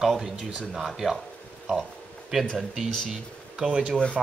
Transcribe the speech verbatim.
高频巨刺拿掉，哦，变成 D C， 各位就会发